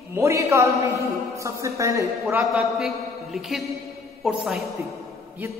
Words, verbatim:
मौर्य काल में ही सबसे पहले पुरातात्विक, लिखित और साहित्यिक ये